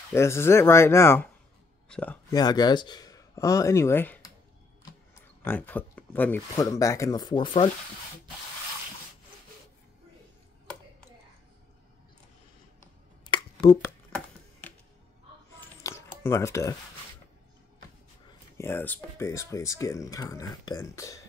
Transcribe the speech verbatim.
this is it right now. So yeah, guys. Uh, anyway, I put let me put them back in the forefront. Boop. I'm gonna have to. Yeah, it's basically it's getting kind of bent.